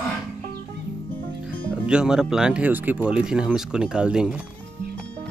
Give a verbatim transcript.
अब जो हमारा प्लांट है उसकी पॉलीथीन हम इसको निकाल देंगे।